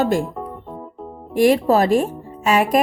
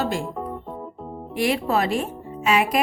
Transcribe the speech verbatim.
হবে। এরপরে এক